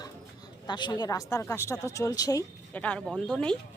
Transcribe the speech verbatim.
তার সঙ্গে রাস্তার কাজটা তো চলছেই, এটা আর বন্ধ নেই।